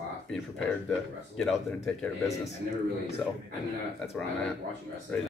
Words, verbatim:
being prepared to get out there and take care of business. So that's where I'm at. Right.